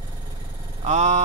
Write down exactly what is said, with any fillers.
Uh,